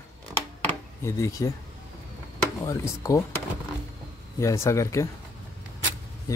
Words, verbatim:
ये देखिए, और इसको ये ऐसा करके